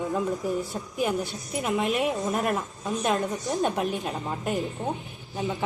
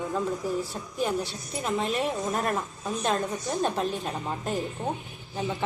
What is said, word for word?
நம்மளுக்கு சக்தி, அந்த சக்தி நம்மளே உணரலாம். அந்த அளவுக்கு இந்த பள்ளி நடமாட்டம் இருக்கும். நம்ம